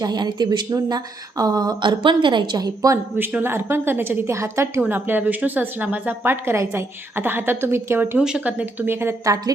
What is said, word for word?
आहे आणि ते विष्णूंना अर्पण करायचे आहे. पण विष्णूला अर्पण करण्याच्या आधी ते हातात ठेवून आपल्याला विष्णू सहस्रनामाचा पाठ करायचा आहे. आता हातात तुम्ही इतक्या वेळ ठेवू शकत नाही, तर तुम्ही एखाद्या ताटलीत